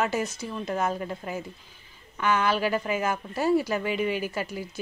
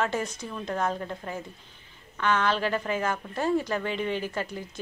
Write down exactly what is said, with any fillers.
టేస్టీగా ఉంటుంది ఆలుగడ్డ ఫ్రైది. ఆలుగడ్డ ఫ్రై కాకుండా ఇట్లా వేడి వేడి కట్లెట్